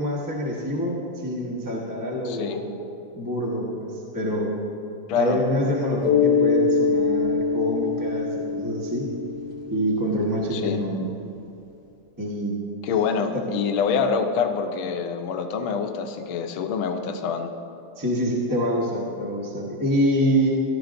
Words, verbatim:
más agresivo sin saltar a lo sí. burdo, pues, pero claro. hay unas de Molotov que pueden sonar cómicas y cosas así, y Control Machete sí. no. Y qué bueno, y la voy a rebuscar porque Molotov me gusta, así que seguro me gusta esa banda. Sí, sí, sí, te va a gustar, te va a gustar. Y